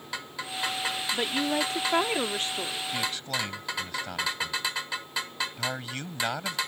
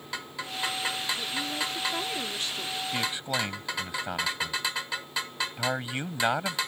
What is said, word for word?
But you like to cry over stories. He exclaimed in astonishment. Are you not